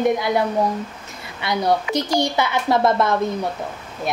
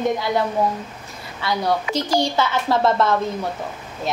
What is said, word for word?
Then alam mong ano, kikita at mababawi mo to. Ayan.